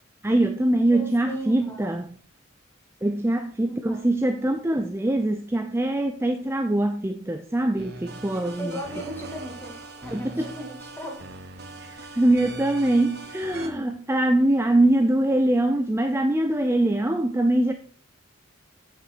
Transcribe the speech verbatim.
Aí eu também, eu tinha a fita. Eu tinha a fita, eu assistia tantas vezes que até, até estragou a fita, sabe? Ficou É igual a minha no Titanic. A minha no Titanic. Estragou. a minha também. A minha, a minha do Rei Leão, mas a minha do Rei Leão também já.